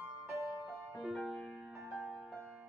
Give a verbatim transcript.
(no speech)